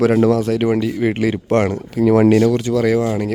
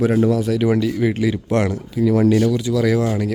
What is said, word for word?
ഇപ്പോൾ രണ്ട് മാസമായിട്ട് വണ്ടി വീട്ടിലിരിപ്പാണ്. പിന്നെ വണ്ടീനെ കുറിച്ച് പറയുവാണെങ്കിൽ